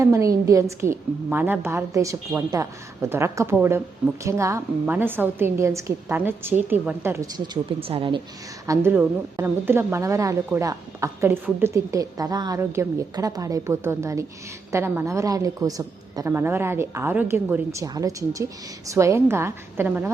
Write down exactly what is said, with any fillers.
మన ఇండియన్స్కి మన భారతదేశపు వంట దొరక్కపోవడం, ముఖ్యంగా మన సౌత్ ఇండియన్స్కి తన చేతి వంట రుచిని చూపించాలని, అందులోనూ తన ముద్దుల మనవరాలు కూడా అక్కడి ఫుడ్ తింటే తన ఆరోగ్యం ఎక్కడ పాడైపోతుందని తన మనవరాలి కోసం, తన మనవరాలి ఆరోగ్యం గురించి ఆలోచించి స్వయంగా తన మనవ